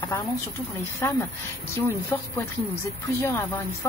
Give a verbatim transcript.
Apparemment, surtout pour les femmes qui ont une forte poitrine. Vous êtes plusieurs à avoir une forte